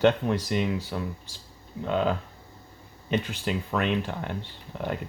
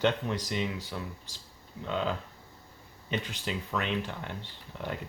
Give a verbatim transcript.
definitely seeing some uh, interesting frame times. Uh, I could